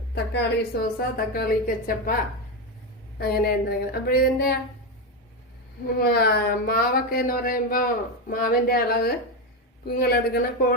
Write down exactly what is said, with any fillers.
തക്കാളി സോസ, തക്കാളി കെച്ചപ്പ, അങ്ങനെ എന്തെങ്കിലും. അപ്പോൾ ഇതിൻ്റെ മാവൊക്കെ എന്ന് പറയുമ്പോൾ മാവിൻ്റെ അളവ് നിങ്ങളെടുക്കണം.